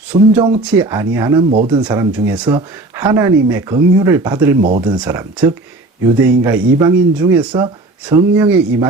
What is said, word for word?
순종치 아니하는 모든 사람 중에서 하나님의 긍휼을 받을 모든 사람, 즉 유대인과 이방인 중에서 성령의 임하